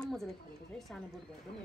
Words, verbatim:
सम्म चाहिँ खरेको छ है सानो बोट भए पनि